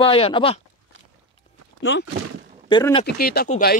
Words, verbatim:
bayan. Aba. No? Pero nakikita ko guys.